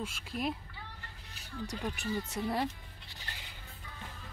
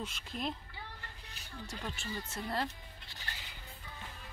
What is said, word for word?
Puszki. Zobaczymy cenę.